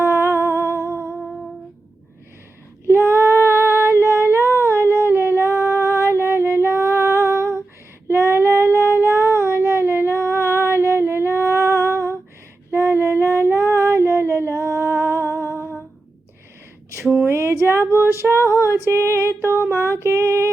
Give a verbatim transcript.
ছুঁয়ে যাব সহজে তোমাকে।